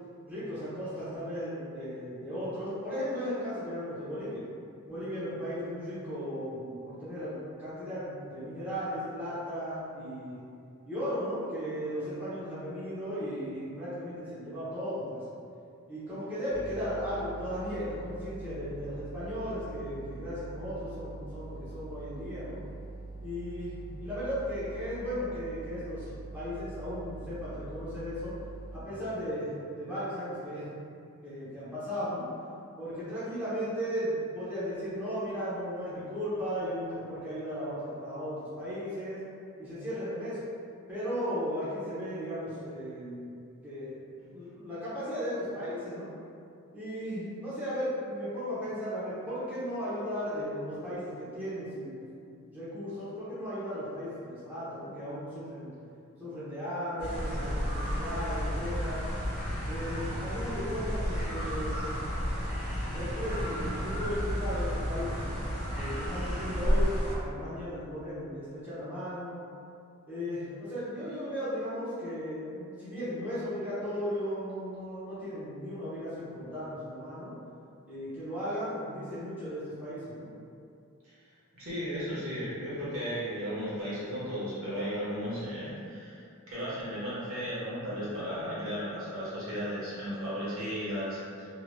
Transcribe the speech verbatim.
ricos a costas también de, de otros. Por ejemplo, en el caso, digamos, de Bolivia. Bolivia es un país muy rico por tener cantidad de minerales, plata y, y oro, ¿no? Que los españoles han venido y, y prácticamente se han llevado todo, pues. Y como que debe quedar algo todavía en la conciencia de, de los españoles, que, que gracias a nosotros somos, somos lo que somos hoy en día, ¿no? Y, y la verdad que, que es bueno que, que estos países aún sepan reconocer eso, a pesar de, de varios años que, que, que han pasado, ¿no? Porque tranquilamente podrían decir, no, mira, no, no es mi culpa, yo no tengo por qué ayudar a otros, a otros países, y se cierran en eso. Pero aquí se ve, digamos, eh, que la capacidad de estos países, ¿no? Y no sé, a ver, me pongo a pensar, a ver, ¿por qué no ayudar a los países que tienen sus recursos? ¿Por qué no ayudar a los países que les falta? Porque aún sufren, sufren de hambre, Eh, o sea, yo, yo veo, digamos, que si bien no es obligatorio, no, no, no tienen ni una obligación por darnos una mano, eh, que lo hagan, dice mucho de estos países, ¿no? Sí, eso sí, yo creo que hay algunos países, no todos, pero hay algunos eh, que lo hacen de buena fe, ¿no? Tal vez para ayudar a las, a las sociedades menos favorecidas